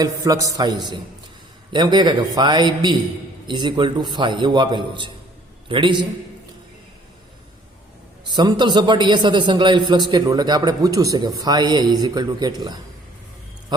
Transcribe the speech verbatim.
Flux થાય છે એમ કહીએ કે phi B is equal to five એવું આપેલું છે. રેડી છે. સમતલ સપાટી એ સાથે સંકળાયેલ ફ્લક્સ કેટલું, એટલે કે આપણે પૂછ્યું છે કે phi A is equal to કેટલા.